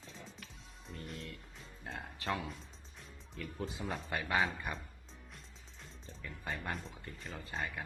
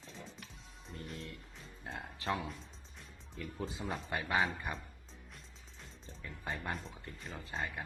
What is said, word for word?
มีช่อง Input สำหรับไฟบ้านครับจะเป็นไฟบ้านปกติที่เราใช้กัน